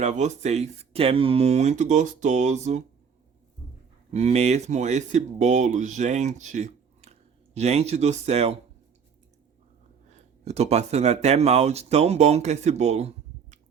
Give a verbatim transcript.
pra vocês, que é muito gostoso mesmo esse bolo, gente. Gente do céu. Eu tô passando até mal de tão bom que é esse bolo.